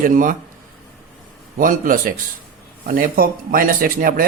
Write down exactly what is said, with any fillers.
માં one plus x અને F of minus એક્સની આપણે